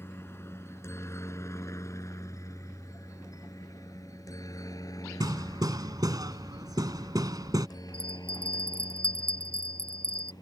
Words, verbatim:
(no speech)